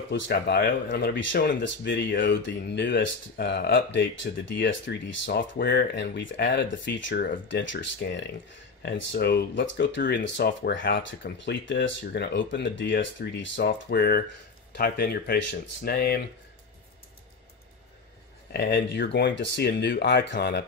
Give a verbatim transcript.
Blue Sky Bio, and I'm going to be showing in this video the newest uh, update to the D S three D software, and we've added the feature of denture scanning. And so let's go through in the software how to complete this. You're going to open the D S three D software, type in your patient's name, and you're going to see a new icon up